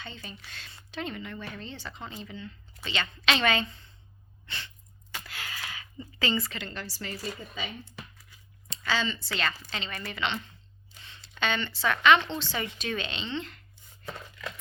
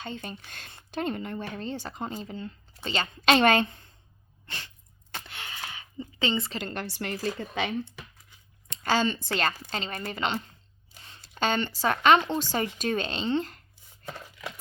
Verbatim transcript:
paving. Don't even know where he is. I can't even, but yeah, anyway, things couldn't go smoothly, could they? Um, so yeah, anyway, moving on. Um, so I'm also doing